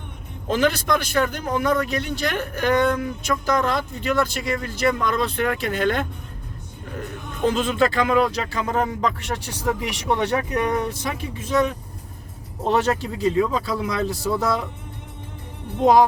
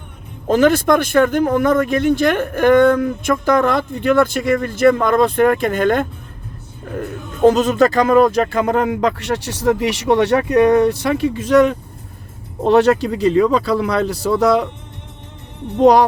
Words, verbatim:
Onları sipariş verdim. Onlar da gelince e, çok daha rahat videolar çekebileceğim araba sürerken hele. E, omuzumda kamera olacak. Kameranın bakış açısı da değişik olacak. E, sanki güzel olacak gibi geliyor. Bakalım hayırlısı. O da bu